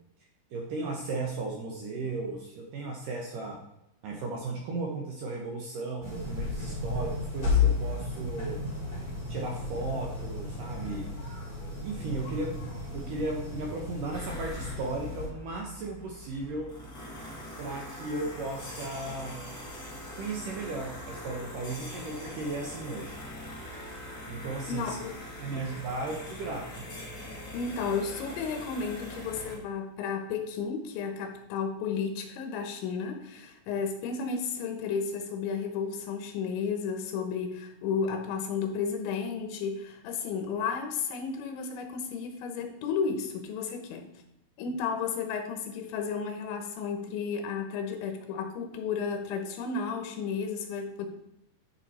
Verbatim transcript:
Eu tenho acesso aos museus, eu tenho acesso à, à informação de como aconteceu a Revolução, documentos históricos, coisas que eu posso tirar foto, sabe? Enfim, eu queria, eu queria me aprofundar nessa parte histórica o máximo possível para que eu possa conhecer melhor a história do país e entender porque ele é assim hoje. Então, assim, Não. se me ajudar, eu fico grato. Então, eu super recomendo que você vá para Pequim, que é a capital política da China, é, principalmente se seu interesse é sobre a Revolução Chinesa, sobre o, a atuação do presidente. Assim, lá é o centro e você vai conseguir fazer tudo isso que você quer. Então, você vai conseguir fazer uma relação entre a, tradi- é, tipo, a cultura tradicional chinesa, você vai